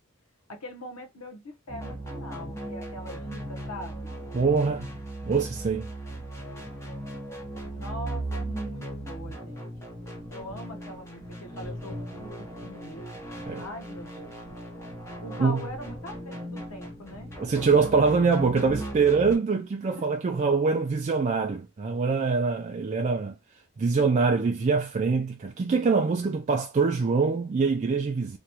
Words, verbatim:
Aquele momento meu de fé no final, que é aquela dica, sabe? Porra, você sei. Nossa, é muito boa, gente. Eu amo aquela música que ele fala, eu sou muito. Ai, meu Deus. O Raul era muito à frente do tempo, né? Você tirou as palavras da minha boca. Eu tava esperando aqui pra falar que o Raul era um visionário. O Raul era, era- ele era visionário, ele via à frente, cara. O que que é aquela música do Pastor João e a Igreja Invisível?